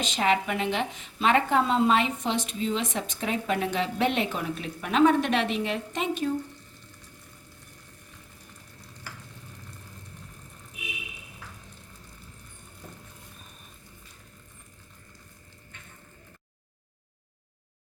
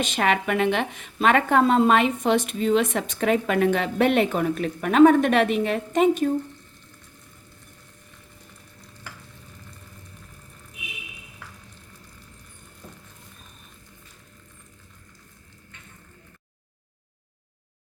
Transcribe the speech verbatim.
Share பண்ணுங்கள். மறக்காமல் my first வியூவை சப்ஸ்கிரைப் பண்ணுங்கள். பெல் ஐக்கானை கிளிக் பண்ண மறந்துடாதீங்க. தேங்க்யூ.